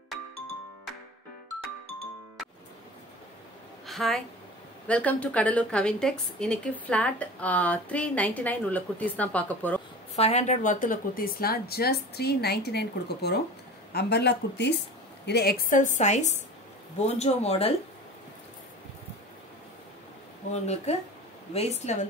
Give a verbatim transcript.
Hi, welcome to Kadalur Kavintex. இன்னைக்கு flat uh, three ninety-nine உள்ள குர்தீஸ் தான் பார்க்க போறோம். five hundred worth உள்ள குர்தீஸ்லாம் just three ninety-nine கொடுக்க போறோம். umbrella குர்தீஸ். இது X L size bonjo model. உங்களுக்கு waistல வந்து